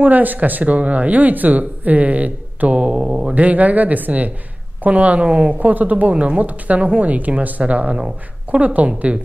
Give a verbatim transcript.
ぐらいしか城がない。唯一、えー、っと例外がですね、このあのコート・ド・ボールのもっと北の方に行きましたら、あのコルトンっていう